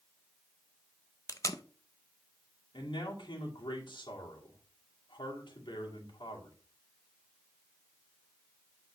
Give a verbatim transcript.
And now came a great sorrow, harder to bear than poverty.